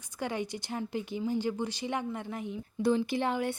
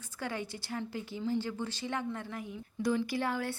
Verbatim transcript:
Mix करायचे छानपैकी म्हणजे बुरशी लागणार नाही। दोन किलो आवळे